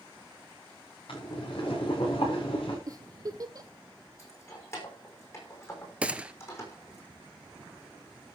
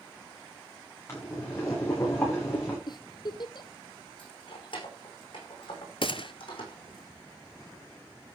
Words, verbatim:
(no speech)